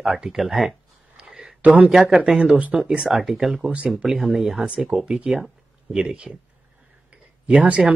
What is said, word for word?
Article है। तो हम क्या करते हैं दोस्तों, इस आर्टिकल को सिंपली हमने यहां से कॉपी किया, ये देखिए यहां से हम